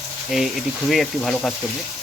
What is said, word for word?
এই এটি খুবই একটি ভালো কাজ করবে।